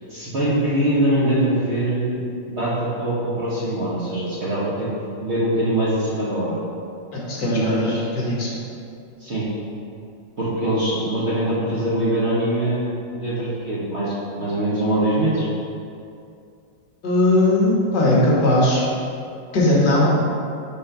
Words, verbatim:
Se bem que ainda não devo ver data para o, para o próximo ano, ou seja, se calhar vou ter que ver um bocadinho mais acima da hora. Ah, se calhar já é um Mas bocadinho, sim. sim, porque eles supostamente estão para fazer o Iberanime dentro de quê? Mais, mais ou menos um ou dois meses? Uh, pá, é capaz. Quer dizer, não.